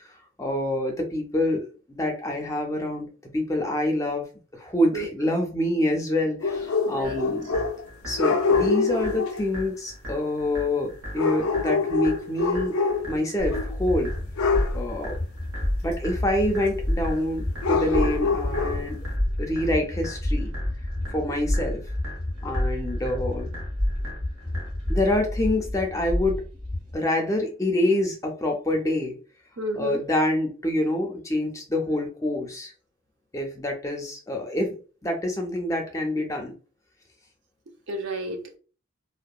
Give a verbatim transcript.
uh, the people that I have around, the people I love, who they love me as well. Um, so these are the things uh, eh, that make me myself whole. Uh, but if I went down to the lane and rewrite history for myself, and uh, there are things that I would rather erase a proper day uh, Mm-hmm. than to you know change the whole course, if that is uh, if that is something that can be done. Right.